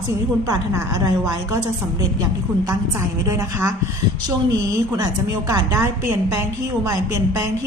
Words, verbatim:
สิ่งที่คุณปรารถนาอะไรไว้ก็จะสำเร็จอย่างที่คุณตั้งใจไว้ด้วยนะคะช่วงนี้คุณอาจจะมีโอกาสได้เปลี่ยนแปลงที่อยู่ใหม่เปลี่ยนแปลงที่